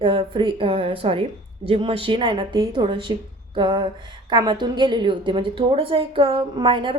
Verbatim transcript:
Free sorry जी machine आहे ना ती थोडीशी क कामातून गेलेली होती. म्हणजे थोडंसं एक मायनर